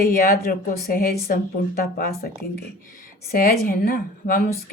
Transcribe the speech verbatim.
याद रखो, सहज संपूर्णता पा सकेंगे। सहज है ना, हम उसके